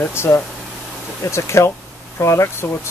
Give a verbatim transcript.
It's a it's a kelp product, so it's